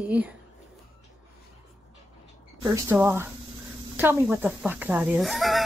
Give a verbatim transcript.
First of all, tell me what the fuck that is.